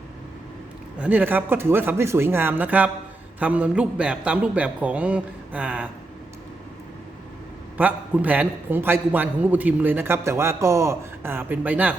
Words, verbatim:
อันนี้นะครับก็ถือว่าทำได้สวยงามนะครับทำรูปแบบตามรูปแบบของอ่าพระขุนแผนของภัยกุมารของรูปทิมเลยนะครับแต่ว่าก็เป็นใบหน้า